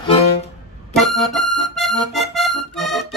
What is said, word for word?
(no speech)